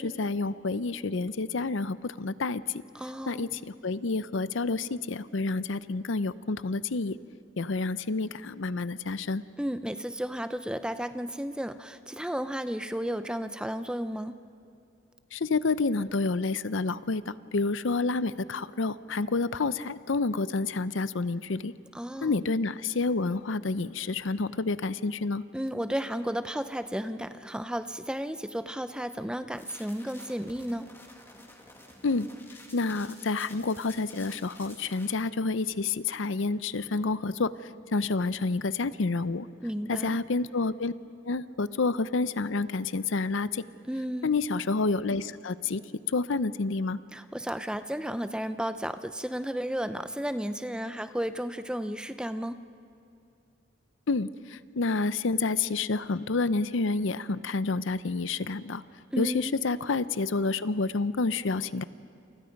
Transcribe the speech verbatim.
是在用回忆去连接家人和不同的代际。那一哦，起回忆和交流细节，会让家庭更有共同的记忆，也会让亲密感啊慢慢的加深。嗯，每次计划都觉得大家更亲近了。其他文化里食物也有这样的桥梁作用吗？世界各地呢都有类似的老味道，比如说拉美的烤肉、韩国的泡菜，都能够增强家族凝聚力。那你哦，对哪些文化的饮食传统特别感兴趣呢？嗯，我对韩国的泡菜节很感很好奇，家人一起做泡菜，怎么让感情更紧密呢？嗯，那在韩国泡菜节的时候，全家就会一起洗菜、腌制，分工合作，像是完成一个家庭任务。大明白。家边做边聊天，合作和分享，让感情自然拉近。那嗯，你小时候有类似的集体做饭的经历吗？我小时候啊，经常和家人包饺子，气氛特别热闹。现在年轻人还会重视这种仪式感吗？嗯，那现在其实很多的年轻人也很看重家庭仪式感的，尤其嗯，是在快节奏的生活中，更需要情感。